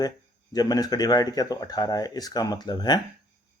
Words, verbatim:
जब मैंने इसका डिवाइड किया तो अठारह है। इसका मतलब है